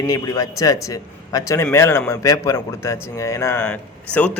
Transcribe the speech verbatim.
இன்னி இப்படி வச்சாச்சு. வச்சோடனே மேலே நம்ம பேப்பரை கொடுத்தாச்சுங்க. ஏன்னா செவுத்து